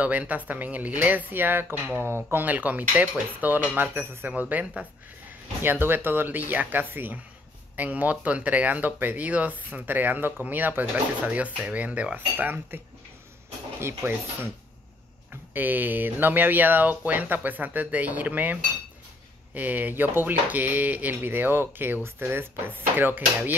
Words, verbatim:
ventas también en la iglesia, como con el comité, pues todos los martes hacemos ventas. Y anduve todo el día casi en moto entregando pedidos, entregando comida, pues gracias a Dios se vende bastante. Y pues eh, no me había dado cuenta, pues antes de irme, eh, yo publiqué el video que ustedes pues creo que ya vieron.